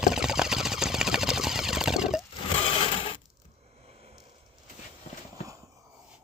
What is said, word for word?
(no speech)